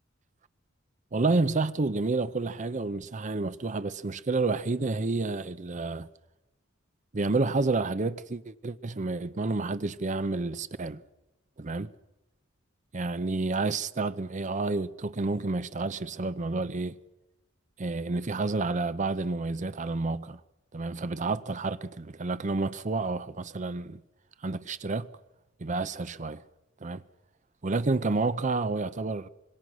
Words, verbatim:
والله هي مساحته جميلة وكل حاجة، والمساحة يعني مفتوحة، بس المشكلة الوحيدة هي ال- بيعملوا حظر على حاجات كتير عشان ما يضمنوا محدش بيعمل سبام. تمام. يعني عايز تستخدم اي اي والتوكن ممكن ما يشتغلش بسبب موضوع الايه، آه، ان في حظر على بعض المميزات على الموقع. تمام، فبتعطل حركة البتاع، لكن لو مدفوع او مثلا عندك اشتراك بيبقى اسهل شوية. تمام. ولكن كموقع هو يعتبر